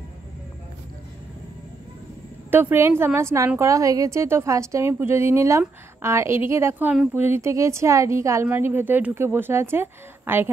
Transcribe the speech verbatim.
तो फ्रेंड्स आमार स्नान करा हो गेछे। तो फार्स्टे आमी पुजो दिए निलाम और एदिके देखो आमी पुजो दिते गेछी और रिक आलमारिर भेतरे ढुके बसे आछे और